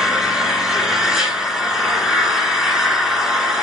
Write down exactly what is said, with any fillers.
(no speech)